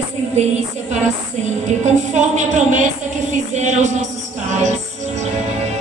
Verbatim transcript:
descendência para sempre, conforme a promessa que fizeram aos nossos pais.